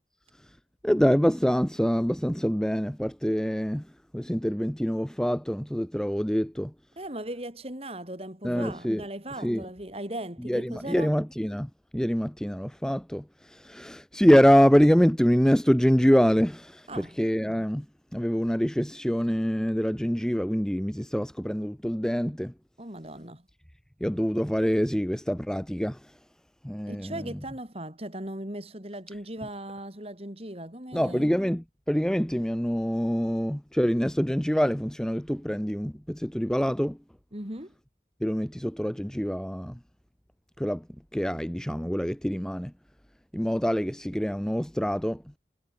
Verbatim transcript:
E dai, abbastanza, abbastanza bene, a parte questo interventino che ho fatto, non so se te l'avevo detto. Eh, ma avevi accennato tempo Eh fa, ma sì, l'hai fatto sì, alla fine? Ai denti, che ieri, ma- ieri cos'era? mattina, ieri mattina l'ho fatto. Sì, era praticamente un innesto gengivale, Ah, perché eh, avevo una recessione della gengiva, quindi mi si stava scoprendo tutto il dente oh Madonna. e ho dovuto fare, sì, questa pratica. E cioè che Eh, t'hanno fatto? Cioè t'hanno messo della gengiva sulla gengiva? No, Come... praticamente, praticamente mi hanno... Cioè l'innesto gengivale funziona che tu prendi un pezzetto di palato Mhm. e lo metti sotto la gengiva, quella che hai, diciamo, quella che ti rimane, in modo tale che si crea un nuovo strato